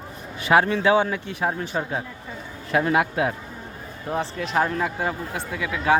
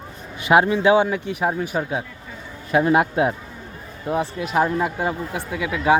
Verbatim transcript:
শারমিন দেওয়ার নাকি শারমিন সরকার, শারমিন আক্তার। তো আজকে শারমিন আক্তার আপুর কাছ থেকে একটা গান